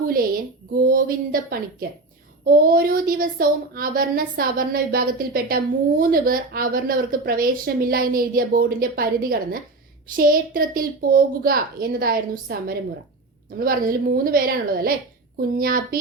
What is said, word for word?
പുലയൻ, ഗോവിന്ദ പണിക്കർ. ഓരോ ദിവസവും അവർണ സവർണ വിഭാഗത്തിൽപ്പെട്ട മൂന്ന് പേർ അവർണവർക്ക് പ്രവേശനമില്ല എന്ന് എഴുതിയ ബോർഡിന്റെ പരിധി കടന്ന് ക്ഷേത്രത്തിൽ പോകുക എന്നതായിരുന്നു സമരമുറ. നമ്മൾ പറഞ്ഞതിൽ മൂന്ന് പേരാണുള്ളത് അല്ലെ, കുഞ്ഞാപ്പി,